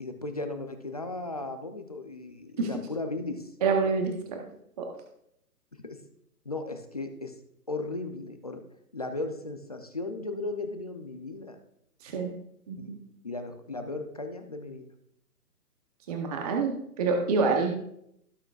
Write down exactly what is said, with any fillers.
y después ya no me quedaba vómito y era pura bilis. Era pura bilis, claro. Oh. No, es que es horrible, hor- la peor sensación yo creo que he tenido en mi vida Sí. y, y la, la peor caña de mi vida. Qué mal. Pero igual,